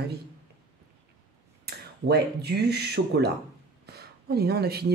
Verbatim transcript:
vie. Ouais, du chocolat. Oh, dis donc, on a fini.